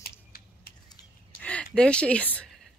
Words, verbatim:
There she is.